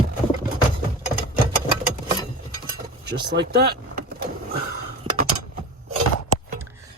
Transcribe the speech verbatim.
Just like that.